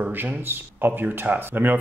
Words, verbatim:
versions of your test. Let me know if